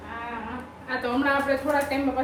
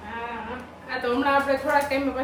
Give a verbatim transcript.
આ તો હમણાં આપણે થોડા ટાઈમ